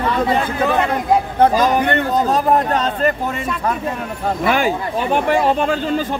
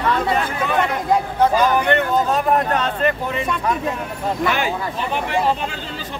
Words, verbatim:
অভাব আছে করেন অভাবের জন্য সব